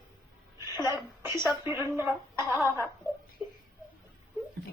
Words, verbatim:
Nag-disappear na.